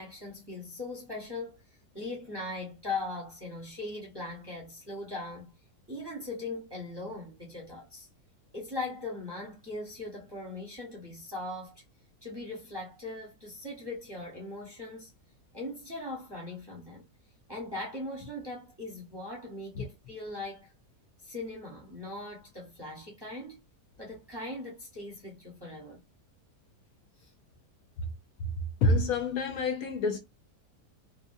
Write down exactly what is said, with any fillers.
Connections feel so special. Late night talks, you know, shade blankets, slow down, even sitting alone with your thoughts. It's like the month gives you the permission to be soft, to be reflective, to sit with your emotions instead of running from them. And that emotional depth is what make it feel like cinema, not the flashy kind, but the kind that stays with you forever. And sometimes I think this